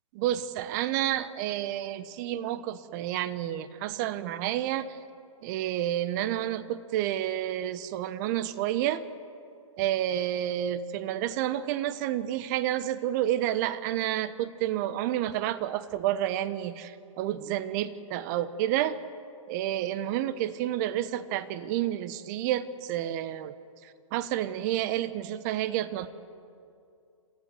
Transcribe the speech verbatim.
بُص، أنا آآ في موقف يعني حصل معايا، آآ إن أنا وأنا كنت آه، صغنّنة شوية آآ في المدرسة. أنا ممكن مثلًا دي حاجة مثلًا تقولوا إيه ده، لأ أنا كنت م عمري ما طلعت وقفت برّه يعني أو اتذنبت أو كده. آآ المهم كانت في مُدرسة بتاعة الEnglish ديّة، حصل إن هي قالت مش عارفة هاجي أتنط